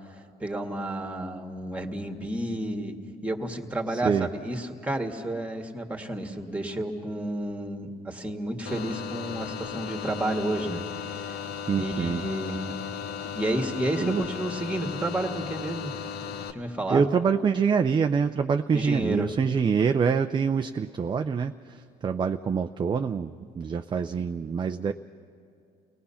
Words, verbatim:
pegar uma um Airbnb e eu consigo trabalhar, Sei. sabe. Isso, cara, isso é isso me apaixona, isso deixa eu com assim, muito feliz com a situação de trabalho hoje, né. Uhum. E e é isso e é isso que eu continuo seguindo. Tu trabalha com o quê mesmo? Tinha me Eu falado? trabalho com engenharia, né, eu trabalho com engenharia. Eu Engenheiro. sou engenheiro, é, eu tenho um escritório, né, trabalho como autônomo, já fazem mais de